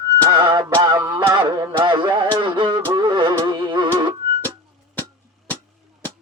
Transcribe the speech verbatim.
আমার নয়ন